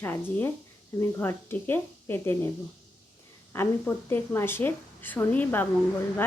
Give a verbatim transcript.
সাজিয়ে আমি ঘরটিকে পেতে নেব। আমি প্রত্যেক মাসের শনি বা মঙ্গলবার